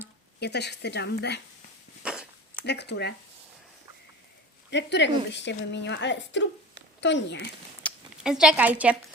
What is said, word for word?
Ja też chcę Jambę. Lekturę. Lekturę hmm. byście wymieniła, ale Strój to nie. Czekajcie.